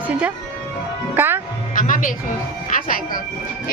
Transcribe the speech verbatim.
સીધા કા આમાં બેસું આ સાયકલ